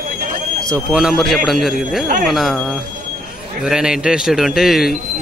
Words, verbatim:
So phone number చెప్పడం జరిగింది. మన ఎవరైనా ఇంట్రెస్టెడ్ ఉంటే